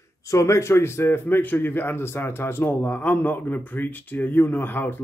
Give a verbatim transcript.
So make sure you're safe, make sure you've got hand sanitizer and all that. I'm not going to preach to you. You know how to